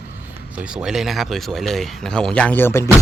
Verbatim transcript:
สวยๆเลยนะครับสวยๆเลยนะครับผมยางเยิมเป็น